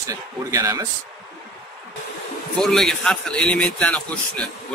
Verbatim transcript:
o'rganamiz. Formaga har xil elementlarni qo'shishni